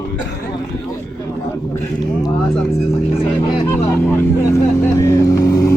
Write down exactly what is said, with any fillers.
Nossa, precisa que você é lá.